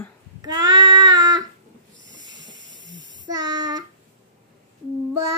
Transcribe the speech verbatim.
Ka. Sa. Ba.